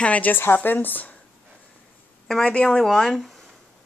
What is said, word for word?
Kind of just happens. Am I the only one?